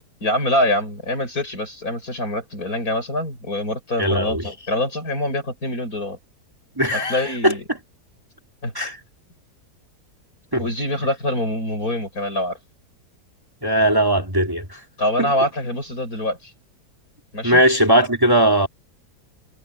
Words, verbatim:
يا عم لا يا عم، اعمل سيرش بس، اعمل سيرش عن مرتب إيلانجا مثلا ومرتب يا رمضان لهوي. صبحي. رمضان صبحي عموما بياخد اتنين مليون دولار. هتلاقي وزي بياخد اكتر من من بويمو كمان لو عارف. يا لهوي على الدنيا. طب انا هبعت لك البوست ده دلوقتي. ماشي. ماشي، بعت لي كده.